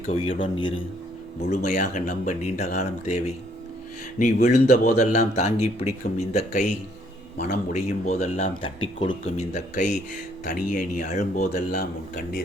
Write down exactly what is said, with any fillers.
கவியுடன் இரு. முழுமையாக நம்ப நீண்ட காலம் தேவை. நீ விழுந்த போதெல்லாம் தாங்கி பிடிக்கும் இந்த கை, மனம் உடையும் போதெல்லாம் தட்டி கொடுக்கும் இந்த கை, தனியே நீ அழும்போதெல்லாம் உன் கண்ணீர்